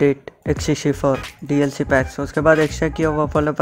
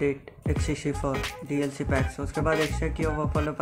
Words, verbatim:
Update, exclusive और DLC PACS. उसके बाद एक्स्ट्रा किया हुआ फॉलो